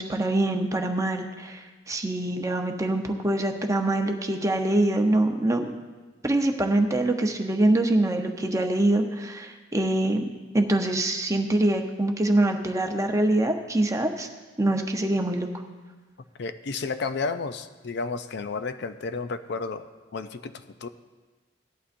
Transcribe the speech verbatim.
para bien, para mal, si le va a meter un poco de esa trama de lo que ya he leído, no, no principalmente de lo que estoy leyendo, sino de lo que ya he leído. Eh, entonces sentiría como que se me va a alterar la realidad, quizás, no es que sería muy loco. Ok, y si la cambiáramos, digamos que en lugar de que altere un recuerdo, modifique tu futuro.